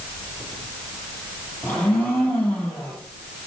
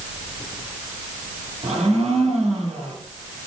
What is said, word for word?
(no speech)